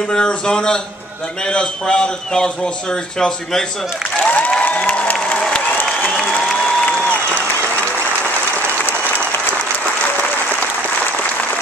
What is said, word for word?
in Arizona that made us proud at the College World Series, Chelsea Mesa.